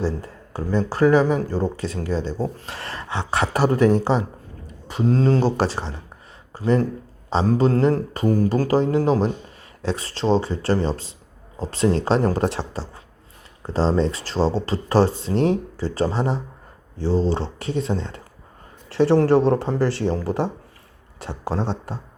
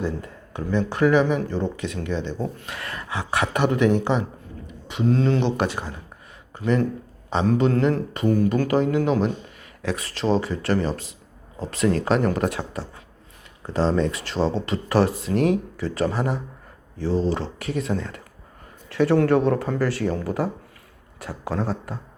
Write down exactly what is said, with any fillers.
밴드. 그러면 크려면 이렇게 생겨야 되고, 아 같아도 되니까 붙는 것까지 가능. 그러면 안 붙는 붕붕 떠있는 놈은 x축하고 교점이 없, 없으니까 영보다 작다고. 그 다음에 x축하고 붙었으니 교점 하나, 요렇게 계산해야 되고, 최종적으로 판별식 영보다 작거나 같다.